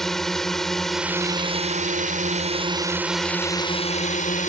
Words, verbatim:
(no speech)